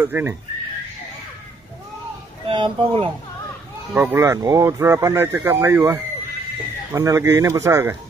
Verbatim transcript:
Sini. Empat bulan. Empat bulan. Oh, sudah pandai cakap Melayu ah. Mana lagi ini besar ke?